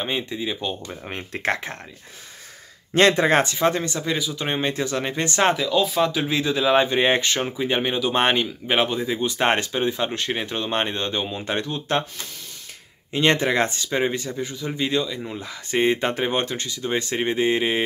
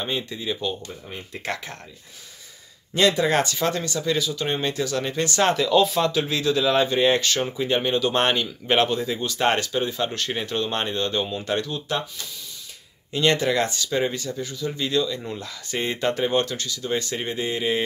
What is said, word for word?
veramente dire poco, veramente cacare. Niente ragazzi, fatemi sapere sotto nei commenti cosa ne pensate. Ho fatto il video della live reaction, quindi almeno domani ve la potete gustare. Spero di farlo uscire entro domani, la devo montare tutta. E niente ragazzi, spero che vi sia piaciuto il video e nulla. Se tante volte non ci si dovesse rivedere